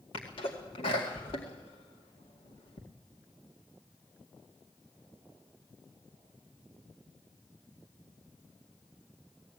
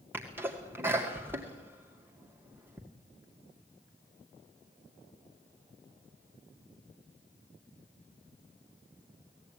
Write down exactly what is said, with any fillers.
(no speech)